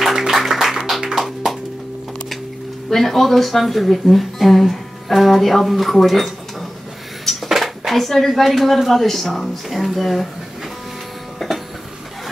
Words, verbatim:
When all those songs were written and uh, the album recorded, I started writing a lot of other songs, and uh,